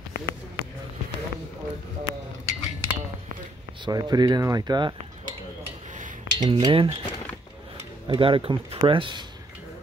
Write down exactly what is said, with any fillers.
So I put it in like that, and then I gotta compress